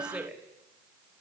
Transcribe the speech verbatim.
said.